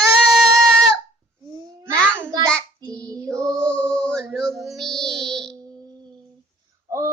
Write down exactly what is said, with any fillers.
Mangga ti ulung mi.